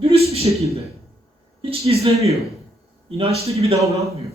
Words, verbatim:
Dürüst bir şekilde. Hiç gizlemiyor. İnançlı gibi davranmıyor.